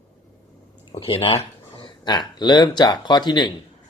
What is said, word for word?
โอเคนะอ่ะเริ่มจากข้อที่หนึ่ง